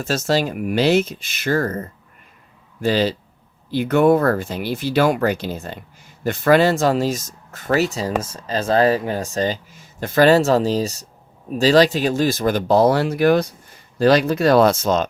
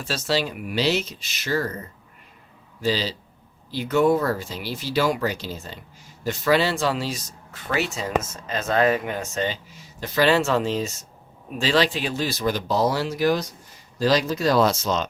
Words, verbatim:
with this thing, make sure that you go over everything if you don't break anything. The front ends on these Cretons, as I'm going to say, the front ends on these, they like to get loose where the ball end goes. They like, look at that, all that slop.